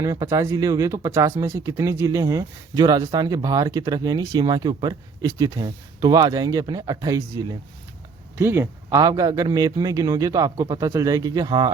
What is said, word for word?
में पचास जिले हो गए, तो पचास में से कितने जिले हैं जो राजस्थान के बाहर की तरफ यानी सीमा के ऊपर स्थित हैं, तो वह आ जाएंगे अपने अट्ठाईस जिले। ठीक है, आप अगर मैप में गिनोगे तो आपको पता चल जाएगी कि हाँ